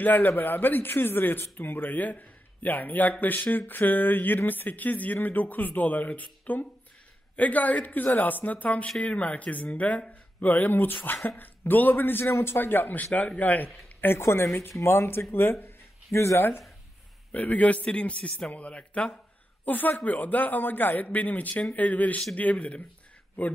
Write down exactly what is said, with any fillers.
lerle beraber iki yüz liraya tuttum burayı. Yani yaklaşık yirmi sekiz yirmi dokuz dolara tuttum. E gayet güzel aslında, tam şehir merkezinde böyle mutfak. Dolabın içine mutfak yapmışlar. Gayet ekonomik, mantıklı, güzel. Böyle bir göstereyim sistem olarak da. Ufak bir oda ama gayet benim için elverişli diyebilirim.